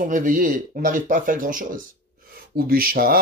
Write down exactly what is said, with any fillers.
réveillés, on n'arrive pas à faire grand-chose. Ou Bisha,